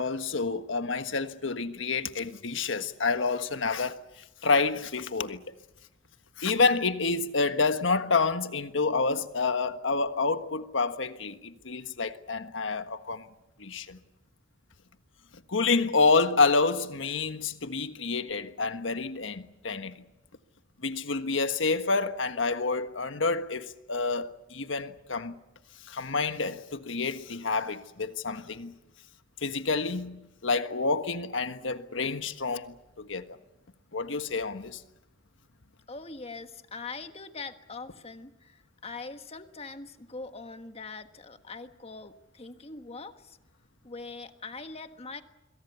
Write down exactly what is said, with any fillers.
also uh, myself to recreate a dishes I'll also never tried before it. Even it is uh, does not turns into our uh, our output perfectly. It feels like an uh, accomplishment. Cooling all allows means to be created and very tin- tiny, which will be a safer, and I would wondered if uh, even com- combined to create the habits with something physically like walking and the brainstorm together. What do you say on this? Oh, yes, I do that often. I sometimes go on that uh, I call thinking walks, where I let my